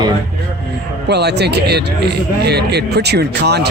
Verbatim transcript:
Well, I think it, it, it puts you in context.